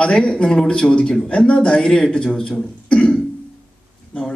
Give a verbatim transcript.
അതേ നിങ്ങളോട് ചോദിക്കുള്ളൂ. എന്നാൽ ധൈര്യമായിട്ട് ചോദിച്ചോളൂ.